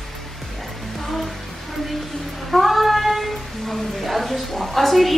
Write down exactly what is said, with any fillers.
Oh, we're making. Hi. I'm hungry. I'll just walk. I'll say